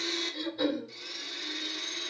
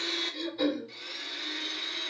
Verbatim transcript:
(no speech)